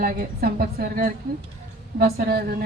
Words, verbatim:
అలాగే సంపత్ సార్ గారికి బసవరాజు